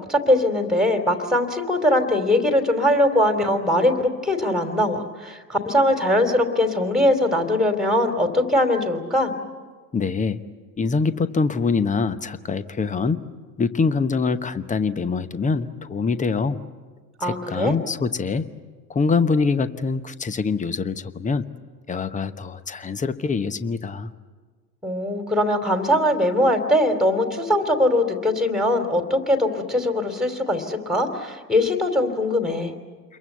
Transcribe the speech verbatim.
복잡해지는데 막상 친구들한테 얘기를 좀 하려고 하면 말이 그렇게 잘 안 나와. 감상을 자연스럽게 정리해서 놔두려면 어떻게 하면 좋을까? 네, 인상 깊었던 부분이나 작가의 표현, 느낀 감정을 간단히 메모해두면 도움이 돼요. 아, 그래? 색감, 소재, 공간 분위기 같은 구체적인 요소를 적으면 대화가 더 자연스럽게 이어집니다. 오, 그러면 감상을 메모할 때 너무 추상적으로 느껴지면 어떻게 더 구체적으로 쓸 수가 있을까? 예시도 좀 궁금해.